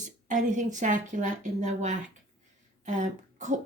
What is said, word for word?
anything circular in their work. Um,